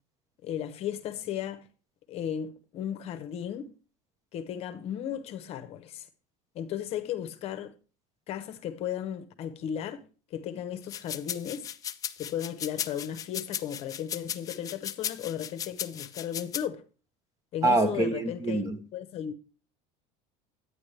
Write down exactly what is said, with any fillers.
eh, la fiesta sea en un jardín que tenga muchos árboles. Entonces hay que buscar casas que puedan alquilar, que tengan estos jardines, que puedan alquilar para una fiesta como para que entren ciento treinta personas, o de repente hay que buscar algún club. En Ah, eso ok, de repente ahí entiendo. puedes ayudar.